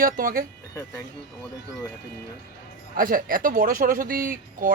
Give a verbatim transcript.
তোমাকে thank you, তোমাদেরকেও happy new year. আচ্ছা, এত বড় সরস্বতী